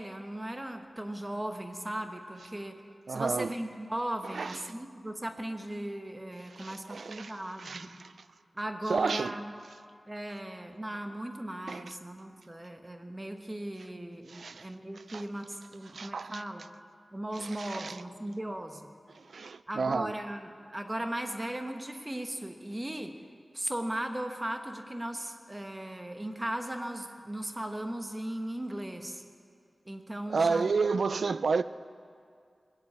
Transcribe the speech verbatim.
não era tão jovem, sabe? Porque se você vem jovem, assim, você aprende é, com mais facilidade. Você acha? Agora, é, não, muito mais. Não, é, é meio que é meio que uma, como é que fala? Uma osmose, uma simbiose. Agora, agora mais velha é muito difícil. E somado ao fato de que nós, é, em casa, nós nos falamos em inglês. Então, já Aí você, aí